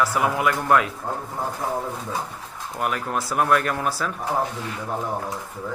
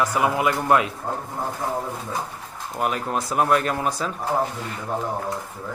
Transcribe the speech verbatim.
আসসালামু আলাইকুম ভাই। ওয়ালাইকুম আসসালাম ভাই, কেমন আছেন? আলহামদুলিল্লাহ ভালো ভালো আছি ভাই।